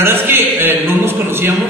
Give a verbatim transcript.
La verdad es que eh, no nos conocíamos,